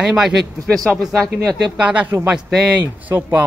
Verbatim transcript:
A imagem o pessoal pensava que não ia ter por causa da chuva, mas tem, sopão.